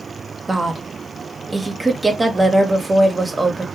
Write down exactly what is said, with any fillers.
God, if you could get that letter before it was opened.